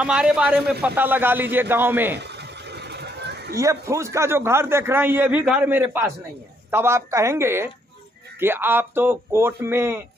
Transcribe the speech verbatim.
हमारे बारे में पता लगा लीजिए। गांव में ये फूस का जो घर देख रहे हैं, ये भी घर मेरे पास नहीं है। तब आप कहेंगे कि आप तो कोर्ट में